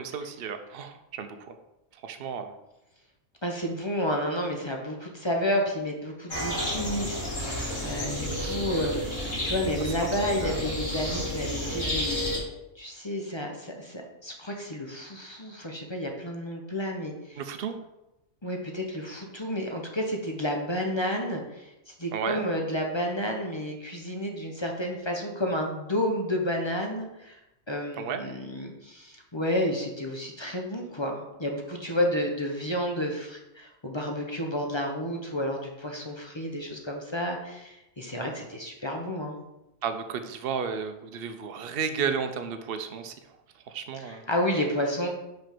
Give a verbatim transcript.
Ça aussi, heu, j'aime beaucoup, hein. Franchement, heu Ah c'est bon, hein, non, non, mais ça a beaucoup de saveur, puis ils mettent beaucoup d'épices. Heu, du coup, heu, tu vois, même là-bas, il y avait des amis qui m'avaient fait des tu sais, ça ça ça je crois que c'est le foufou, enfin, je sais pas, il y a plein de noms de plats, mais Le foutou? ouais, peut-être le foutou, mais en tout cas, c'était de la banane. C'était Ouais. comme, heu, de la banane, mais cuisinée d'une certaine façon, comme un dôme de banane. Ouais. Hem, ouais et c'était aussi très bon, quoi. Il y a beaucoup, tu vois, de de viande fri au barbecue au bord de la route ou alors du poisson frit, des choses comme ça et c'est vrai que c'était super bon, hein. Ah bah, Côte d'Ivoire, heu, vous devez vous régaler en termes de poisson aussi, hein. Franchement, heu Ah oui, les poissons